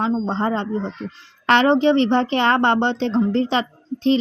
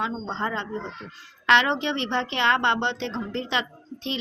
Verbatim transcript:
બહાર આવ્યું હતું। આરોગ્ય વિભાગે આ બાબતે ગંભીરતાથી